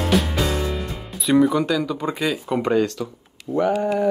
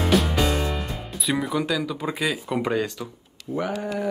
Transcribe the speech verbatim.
Estoy muy contento porque compré esto. ¡Wow!